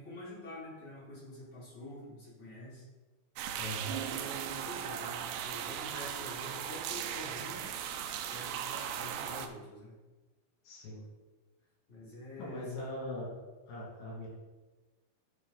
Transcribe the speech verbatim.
Como ajudar, né? Porque é uma coisa que você passou, que você conhece. Sim. Mas é. Não, mas a, a, a minha